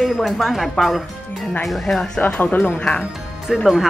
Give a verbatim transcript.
揾翻嚟包咯。原來有係個好多龍蝦，即係龍蝦